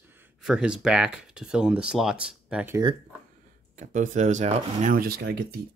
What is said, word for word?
for his back to fill in the slots back here. Got both of those out, and now we just got to get the